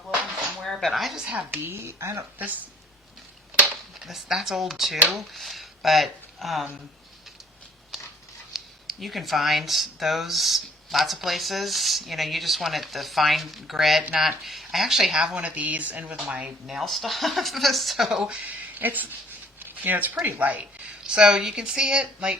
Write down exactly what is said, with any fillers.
one somewhere, but I just have the, I don't, this, this, that's old too, but, um, you can find those lots of places. You know, you just want it the fine grit, not, I actually have one of these in with my nail stuff, so it's, you know, it's pretty light. So you can see it, like,